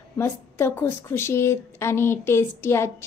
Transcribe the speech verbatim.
मस्त खुसखुशीत आणि टेस्टी